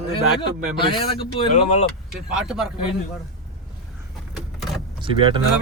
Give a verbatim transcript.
പാട്ട് മറക്കും.